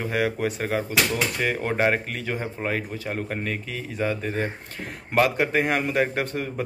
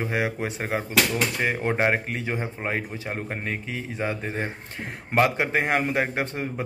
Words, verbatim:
जो है कुवैत सरकार को सोचे और डायरेक्टली जो है फ़्लाइट वो चालू करने की इजाज़त दे दे। बात करते हैं आलम डायरेक्टर से।